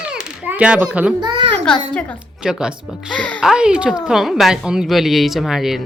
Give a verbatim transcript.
Ben Gel bakalım. Çok az, çok az. Çok az bak şu. Ay çok tamam, ben onu böyle yayacağım her yerine.